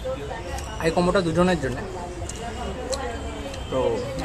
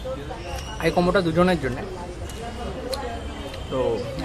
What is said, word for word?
এই কম্বোটা দুজনের জন্য। তো